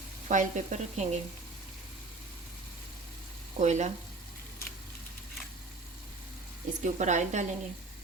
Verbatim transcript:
foil paper रखेंगे, कोयला, इसके ऊपर ऑयल डालेंगे